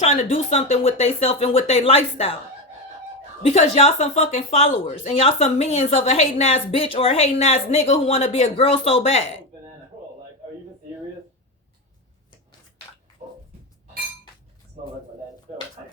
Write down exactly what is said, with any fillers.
trying to do something with themselves and with their lifestyle. Because y'all some fucking followers. And y'all some minions of a hating ass bitch or a hating ass nigga who want to be a girl so bad. Are you serious? Smells like my dad's